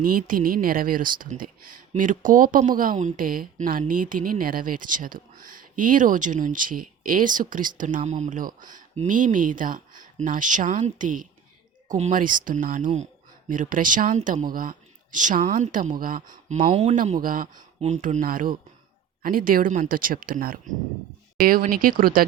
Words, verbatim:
నీతిని నెరవేరుస్తుంది. మీరు కోపముగా ఉంటే నా నీతిని నెరవేర్చదు. ఈ రోజు నుంచి యేసుక్రీస్తు నామములో మీ మీద నా శాంతి కుమ్మరిస్తున్నాను. మీరు ప్రశాంతముగా, శాంతముగా, మౌనముగా ఉంటున్నారు అని దేవుడు మనతో చెప్తున్నారు. దేవునికి కృతజ్ఞత.